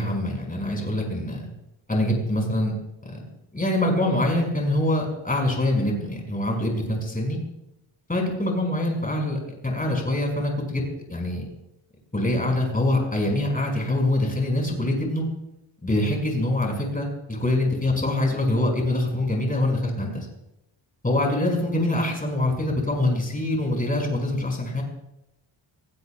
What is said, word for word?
يا عم يعني أنا عايز أقول لك إن أنا جِبت مثلًا آآ يعني مجموع معيّن كان هو أعلى شوية من ابنه، يعني هو عنده ابن في نفس سِنّي، فجِبت مجموع معيّن فأعلى كان أعلى شوية، فأنا كنت جِبت يعني كُلّية أعلى، فهو أياميها قعد يحاول إن هو يدخّلني نفس كُلّية ابنه، بحجة إن هو على فكرة الكُلّية اللي أنت فيها بصراحة عايز أقول لك إن هو ابنه دخل فنون جميلة وأنا دخلت هندسة، هو قعد يقول لي: "لأ ده فنون جميلة أحسن وعلى فكرة بيطلعوا مهندسين وما تقلقش وهندسة مش أحسن حاجة."